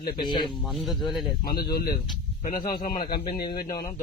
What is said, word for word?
మందు జోలి లేదు మందు జోలి లేదు పోయిన సంవత్సరం మన కంపెనీ పెట్టినా